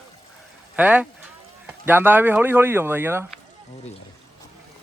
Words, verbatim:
ਹੈ ਜਾਂਦਾ ਵੀ ਹੌਲੀ ਹੌਲੀ ਆਉਂਦਾ ਹੀ ਹੈ ਨਾ ਹੋਰ ਯਾਰ